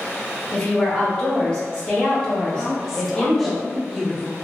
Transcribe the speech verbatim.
If you are outdoors, stay outdoors. If indoors, beautiful.